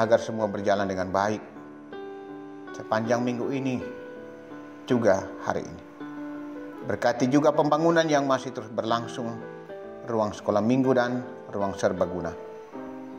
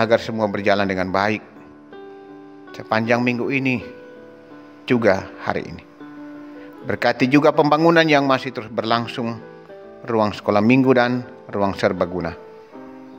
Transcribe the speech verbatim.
agar semua berjalan dengan baik sepanjang minggu ini juga hari ini. Berkati juga pembangunan yang masih terus berlangsung, ruang sekolah minggu dan ruang serbaguna.